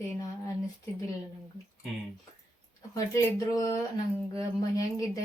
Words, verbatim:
ಏನೋ ಅನಿಸ್ತಿದ್ದಿಲ್ಲ ನಂಗೆ. ಹೋಟ್ಲ್ ಇದ್ರು ನಂಗೆ ಹೆಂಗಿದ್ದೆ